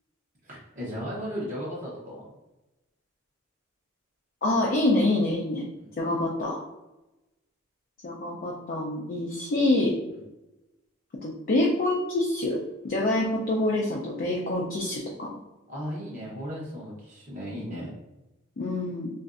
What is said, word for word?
え、じゃがいも料理、じゃがバターとかは？ああ、いいね、いいね、いいね。うん。じゃがバター。じゃがバターもいいし、うん。あと、ベーコンキッシュ。じゃがいもとほうれん草とベーコンキッシュとか。ああ、いいね。ほうれん草のキッシュね。いいね。うん。